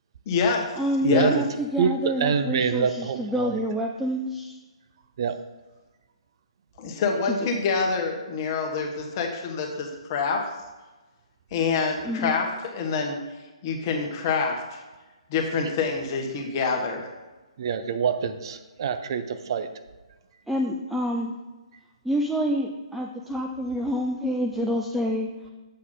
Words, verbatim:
Yeah, Um, you yeah. have to gather and resources to build your weapons. Yeah. So once you gather, Nero, there's a section that says crafts, and mm-hmm. craft, and then you can craft different things as you gather. Yeah, your weapons actually to fight. And um, usually at the top of your home page, it'll say